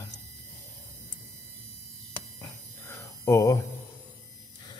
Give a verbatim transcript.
O